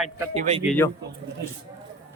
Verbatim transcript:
કરતી વહી ગઈ જો